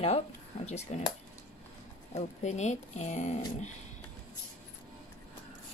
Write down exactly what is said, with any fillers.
out. I'm just gonna open it and